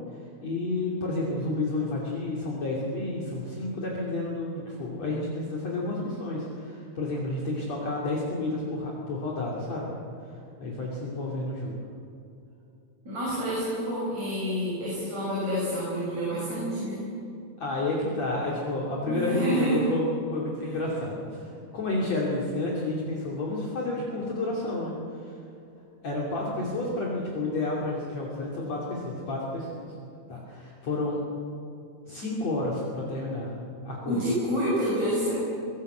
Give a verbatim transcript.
E, por exemplo, os zumbis vão invadir, são dez zumbis, são cinco, dependendo do que for. Aí a gente precisa fazer algumas missões. Por exemplo, a gente tem que estocar dez comidas por, por rodada, sabe? Aí vai desenvolver no jogo. Nossa, eu e esse nome dessa é bastante. Aí é que tá. É, tipo, a primeira vez que foi, foi muito engraçado. Como a gente era iniciante, a gente pensou, vamos fazer de curta duração, né? Eram quatro pessoas, pra mim, tipo, o ideal para esses jogos né? são quatro pessoas, quatro pessoas. Tá? Foram cinco horas pra terminar a curta. O de curta desse?